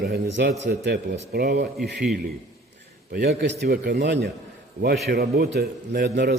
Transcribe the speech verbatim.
Організація «Тепла справа» і філії. По якості виконання ваші роботи неодноразово